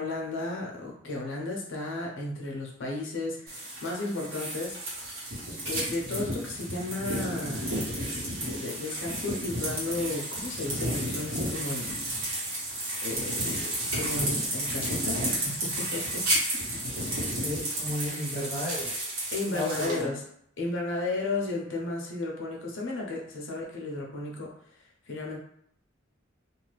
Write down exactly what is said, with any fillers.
Holanda, que Holanda está entre los países más importantes de, de todo esto que se llama, de, de estar cultivando, ¿cómo se dice? Como, eh, como en caseta. Como invernaderos. Invernaderos. Invernaderos y en temas hidropónicos. También, aunque se sabe que el hidropónico finalmente